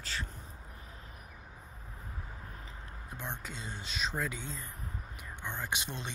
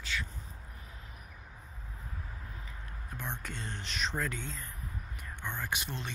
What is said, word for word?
The bark is shreddy or exfoliated.